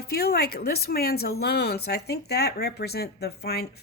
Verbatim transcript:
feel like this man's alone, so I think that represents the fin